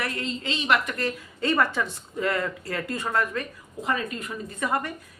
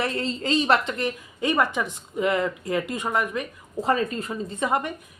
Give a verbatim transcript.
এই এই বাচ্চাকে এই বাচ্চার টিউশন আসবে, ওখানে টিউশনি দিতে হবে,